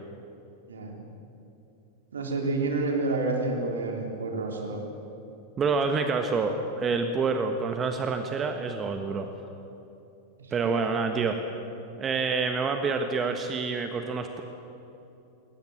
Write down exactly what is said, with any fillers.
No sé, tío, yo no le veo la gracia a comer puerro asado. Bro, hazme caso. El puerro con salsa ranchera es god, bro. Pero bueno, nada, tío. Eh, me voy a pirar, tío, a ver si me corto unos...